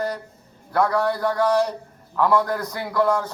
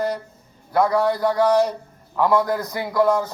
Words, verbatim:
জায়গায় জায়গায় আমাদের শৃঙ্খলার